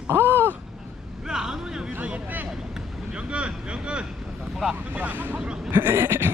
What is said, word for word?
아! 왜 안 오냐, 위로. 명근, 명근. 돌아, 돌아.